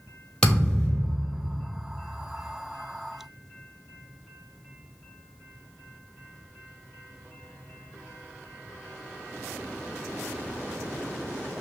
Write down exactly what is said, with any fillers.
(no speech)